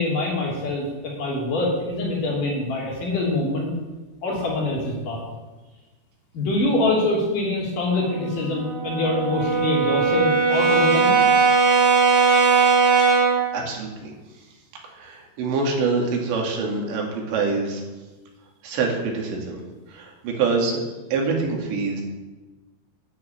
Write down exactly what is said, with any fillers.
remind myself that my worth isn't determined by a single movement or someone else's path. Do you also experience stronger criticism when you're emotionally exhausted or overwhelmed? Absolutely. Emotional exhaustion amplifies self criticism because everything feels